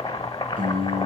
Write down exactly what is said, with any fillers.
Mm.